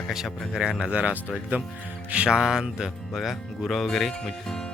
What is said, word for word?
कशा प्रकारे हा नजारा असतो, एकदम शांत. बघा गुरं वगैरे